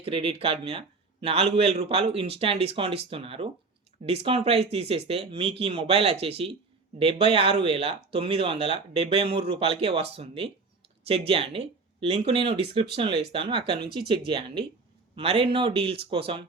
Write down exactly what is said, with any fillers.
Credit card మీద నాలుగు వేల రూపాయలు ఇన్స్టాంట్ డిస్కౌంట్ ఇస్తున్నారు. డిస్కౌంట్ ప్రైస్ తీసేస్తే మీకు ఈ మొబైల్ వచ్చేసి డెబ్బై ఆరు వేల తొమ్మిది వందల డెబ్బై మూడు రూపాయలకే వస్తుంది. చెక్ చేయండి, లింక్ నేను డిస్క్రిప్షన్లో ఇస్తాను, అక్కడ నుంచి చెక్ చేయండి. మరెన్నో డీల్స్ కోసం